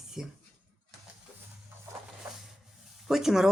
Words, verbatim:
Потім